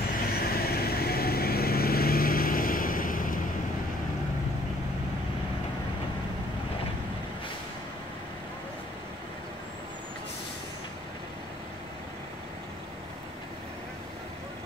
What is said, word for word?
(no speech)